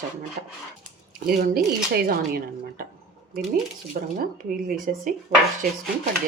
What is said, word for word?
అనమాట. ఇదిగోండి ఈ సైజ్ ఆనియన్ అనమాట. దీన్ని శుభ్రంగా పీల్ తీసేసి వాష్ చేసుకొని కట్